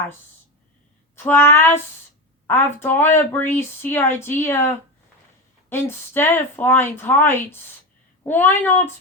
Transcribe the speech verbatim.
Class. Class, I've thought of breeze the idea. Instead of flying kites, why not